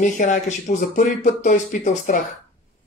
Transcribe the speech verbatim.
Михай каже, по за първи път той изпитал страх.